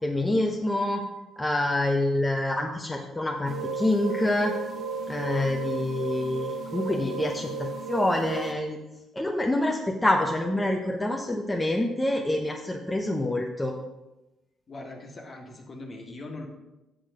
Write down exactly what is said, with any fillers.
femminismo, eh, il, anche c'è tutta una parte kink, eh, di, comunque di, di accettazione, e non me, non me l'aspettavo, cioè non me la ricordavo assolutamente e mi ha sorpreso molto. Guarda, anche, se- anche secondo me, io non,